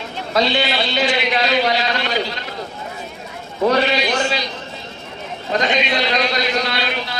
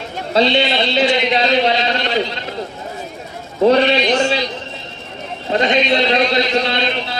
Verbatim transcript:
పల్లెల పల్లెరెడ్డి గారు వారి అన్నలు ఓర్వెల్ పదహైదు వేల రూపాయలు